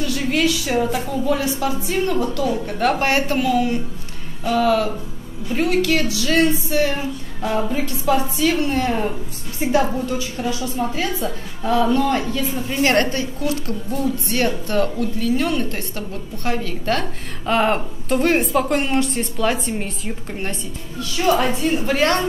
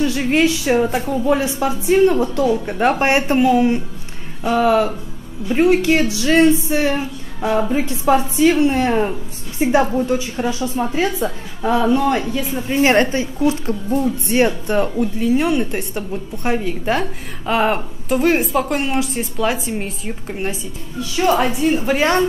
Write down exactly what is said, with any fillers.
же вещь такого более спортивного толка, да, поэтому э, брюки, джинсы, э, брюки спортивные всегда будут очень хорошо смотреться, э, но если, например, эта куртка будет удлиненной, то есть это будет пуховик, да, э, то вы спокойно можете с платьями и с юбками носить. Еще один вариант